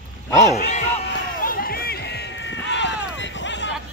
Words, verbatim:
Oh.